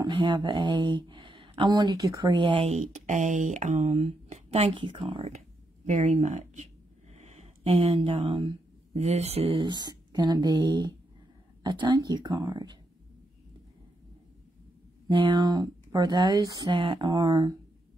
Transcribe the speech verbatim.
have a, I wanted to create a um, thank you card very much. And um, this is going to be a thank you card. Now, for those that are